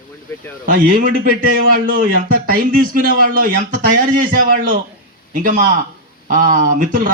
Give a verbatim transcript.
ఏమిటి పెట్టేవాళ్ళు, ఎంత టైం తీసుకునేవాళ్ళు, ఎంత తయారు చేసేవాళ్ళు. ఇంకా మా మిత్రులు